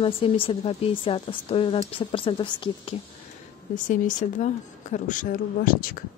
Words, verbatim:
На семьдесят два пятьдесят, стоила пятьдесят процентов скидки. семьдесят два, хорошая рубашечка.